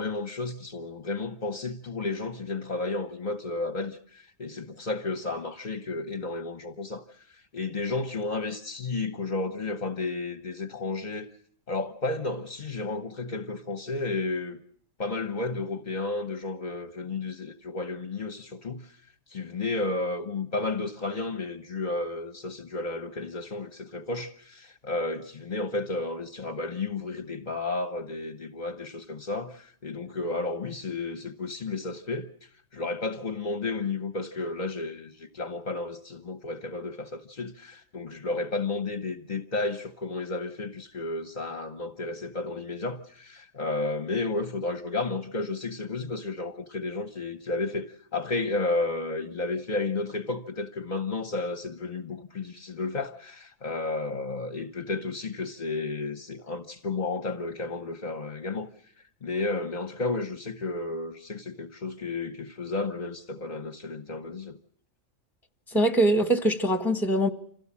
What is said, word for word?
énormément de choses qui sont vraiment pensées pour les gens qui viennent travailler en remote euh, à Bali. Et c'est pour ça que ça a marché et que énormément de gens font ça. Et des gens qui ont investi et qu'aujourd'hui, enfin des, des étrangers, alors pas énorme, si j'ai rencontré quelques Français et pas mal ouais, d'Européens, de gens ve- venus du, du Royaume-Uni aussi surtout, qui venaient, euh, ou pas mal d'Australiens, mais dû, à- ça c'est dû à la localisation vu que c'est très proche, euh, qui venaient en fait euh, investir à Bali, ouvrir des bars, des, des boîtes, des choses comme ça. Et donc, euh, alors oui, c'est c'est possible et ça se fait. Je leur ai pas trop demandé au niveau parce que là, j'ai j'ai clairement pas l'investissement pour être capable de faire ça tout de suite. Donc, je leur ai pas demandé des détails sur comment ils avaient fait puisque ça m'intéressait pas dans l'immédiat. Euh, mais ouais, faudra que je regarde. Mais en tout cas, je sais que c'est possible parce que j'ai rencontré des gens qui, qui l'avaient fait. Après, euh, ils l'avaient fait à une autre époque. Peut-être que maintenant, ça, c'est devenu beaucoup plus difficile de le faire. Euh, et peut-être aussi que c'est, c'est un petit peu moins rentable qu'avant de le faire euh, également. Mais, euh, mais en tout cas, ouais, je sais que, je sais que c'est quelque chose qui est, qui est faisable, même si t'as pas la nationalité indonésienne. C'est vrai que, en fait, ce que je te raconte, c'est vraiment